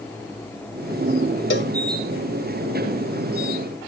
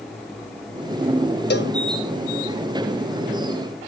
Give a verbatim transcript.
(no speech)